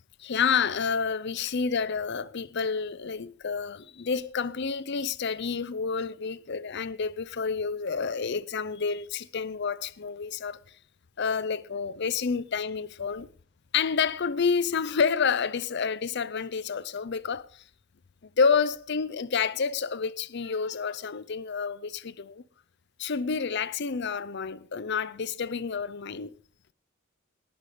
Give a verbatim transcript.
Yeah, uh, we see that uh, people like uh, they completely study whole week, and day before you uh, exam they'll sit and watch movies or uh, like oh, wasting time in phone, and that could be somewhere a dis- a disadvantage also, because those things gadgets which we use or something uh, which we do should be relaxing our mind, uh, not disturbing our mind.